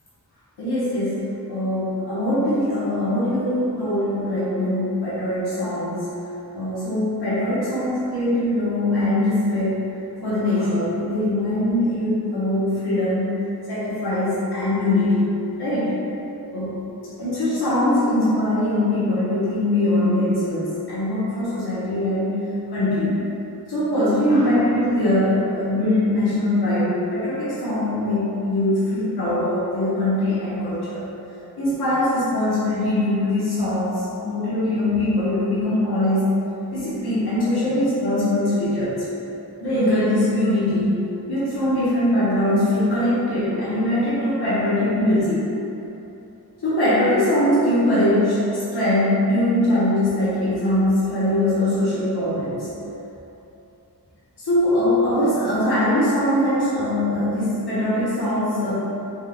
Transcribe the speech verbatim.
Yes, yes. Um, about the uh, about you told like new patriot songs. Uh, so patriot songs create love and respect for the nation. They remind youth about freedom, sacrifice, and unity. Right. Uh, Such songs inspire young people to think beyond themselves and work for society and country. So positive impact is there, uh, build national pride. Patriotic song make youth feel proud of their country and culture. Inspires responsibility due to these songs, motivate young people to become honest, disciplined, and socially responsible citizens. They encourages unity. Youth from different backgrounds feel connected and united through patriotic music. So, patriotic songs give courage, strength during challenges like exams, failures, or social problems. So, uh, our uh, silent songs and uh, uh, these patriotic songs uh,